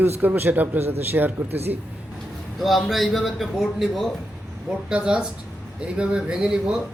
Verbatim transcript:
Use করবো সেটা আপনার সাথে শেয়ার করতেছি। তো আমরা এইভাবে একটা বোর্ড নিব, বোর্ডটা জাস্ট এইভাবে ভেঙে নিব।